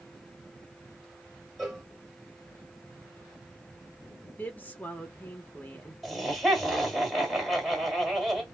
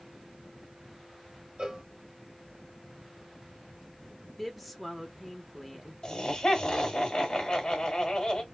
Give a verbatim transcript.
Bibbs swallowed painfully and finished his drink.